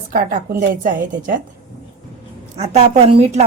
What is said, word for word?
का टाकून द्यायचा आहे त्याच्यात. आता आपण मीठ